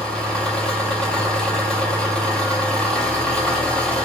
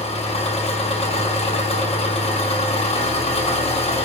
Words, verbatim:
(no speech)